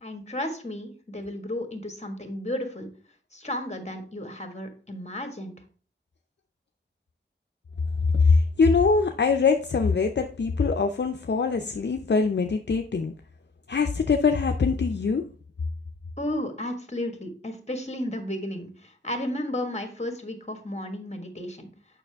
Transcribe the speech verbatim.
And trust me, they will grow into something beautiful, stronger than you ever imagined. You know, I read somewhere that people often fall asleep while meditating. Has it ever happened to you? Oh, absolutely, especially in the beginning. I remember my first week of morning meditation.